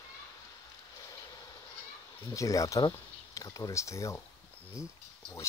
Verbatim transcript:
вентилятора, который стоял Ми восемь.